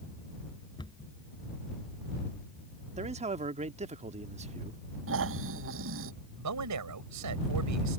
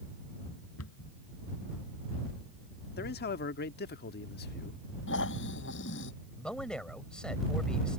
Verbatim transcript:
There is, however, a great difficulty in this view. Bow and arrow set for beast.